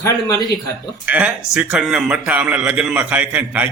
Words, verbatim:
ખાંડ માં નથી ખાતો. શ્રીખંડ ને મઠા હમણાં લગ્નમાં ખાઈ ખાઈને થાય.